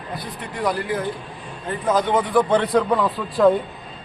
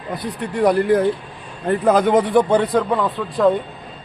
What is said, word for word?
अशी स्थिती झालेली आहे आणि इथला आजूबाजूचा परिसर पण अस्वच्छ आहे.